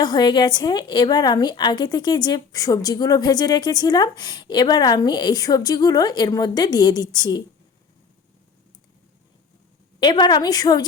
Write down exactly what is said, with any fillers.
হয়ে গেছে। এবার আমি আগে থেকে যে সবজিগুলো ভেজে রেখেছিলাম, এবার আমি এই সবজিগুলো এর মধ্যে দিয়ে দিচ্ছি। এবার আমি সবজি